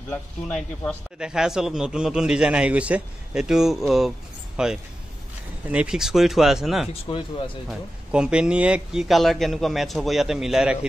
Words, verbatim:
black two ninety পৰা দেখা আছে অলপ নতুন নতুন ডিজাইন আহি গৈছে এটো হয় নে ফিক্স কৰি থোৱা আছে না ফিক্স কৰি থোৱা আছে এটো কোম্পানীয়ে কি কালাৰ কেনেকুৱা মেচ হ'ব ইয়াতে মিলাই ৰাখি